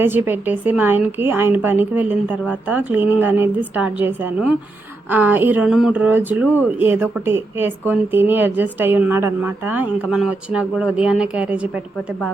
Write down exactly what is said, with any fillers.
Page పెట్టేసి మా ఆయనకి ఆయన పనికి వెళ్ళిన తర్వాత క్లీనింగ్ అనేది స్టార్ట్ చేశాను. ఈ రెండు మూడు రోజులు ఏదో ఒకటి వేసుకొని తిని అడ్జస్ట్ అయ్యి ఉన్నాడు అనమాట. ఇంకా మనం వచ్చినాక కూడా ఉదయాన్నే క్యారేజీ పెట్టిపోతే బాగా